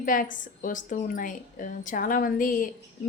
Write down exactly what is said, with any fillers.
Bags వస్తూ ఉన్నాయి. చాలామంది